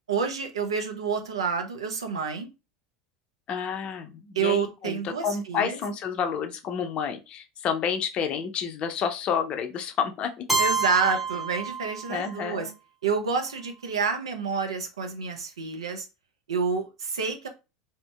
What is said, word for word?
Hoje eu vejo do outro lado, eu sou mãe Ah, e aí eu tenho conta, duas como quais filhas. são seus valores como mãe? São bem diferentes da sua sogra e da sua mãe? Exato, bem diferente das Aham. duas. Eu gosto de criar memórias com as minhas filhas, eu sei que a